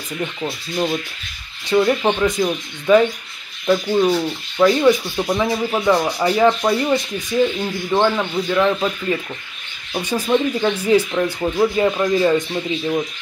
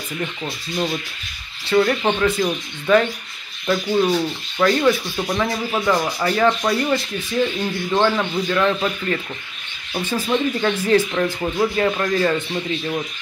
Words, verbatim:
легко. Но вот человек попросил, сдай такую поилочку, чтобы она не выпадала. А я поилочки все индивидуально выбираю под клетку. В общем, смотрите, как здесь происходит. Вот я проверяю, смотрите, вот.